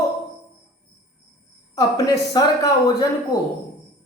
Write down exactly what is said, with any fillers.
अपने सर का वजन को